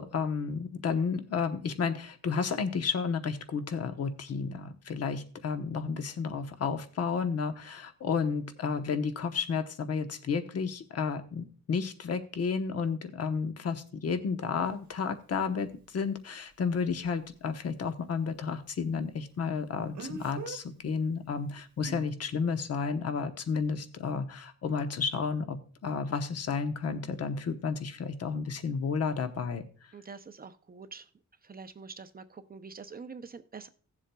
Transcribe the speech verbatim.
Ähm, dann, ähm ich meine, du hast eigentlich schon 'ne recht gute Routine. Vielleicht, ähm, noch 'n bisschen drauf aufbauen, ne? Und, äh, wenn die Kopfschmerzen aber jetzt wirklich, äh, nicht weggehen und, ähm, fast jeden da Tag damit sind, dann würde ich halt, äh, vielleicht auch mal in Betracht ziehen, dann echt mal, äh, zum Mhm. Arzt zu gehen. Ähm, muss ja nichts Schlimmes sein, aber zumindest, äh, um mal zu schauen, ob äh, was es sein könnte. Dann fühlt man sich vielleicht auch 'n bisschen wohler dabei. Das ist auch gut. Vielleicht muss ich das mal gucken, wie ich das irgendwie 'n bisschen besser